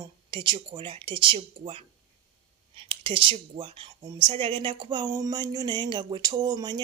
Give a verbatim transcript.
tekikola tekiggwa tekiggwa omusajja agenda kuba wooma nnyo naye nga gwe towoomanya